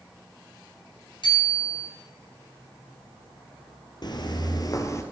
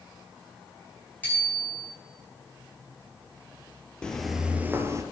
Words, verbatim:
(no speech)